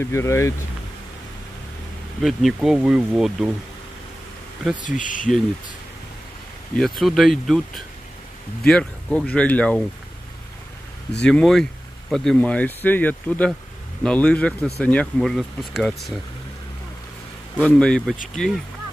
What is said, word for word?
Набирает родниковую воду, просвещенец. И отсюда идут вверх Кокжайляу. Зимой поднимаешься, и оттуда на лыжах, на санях можно спускаться. Вон мои бачки.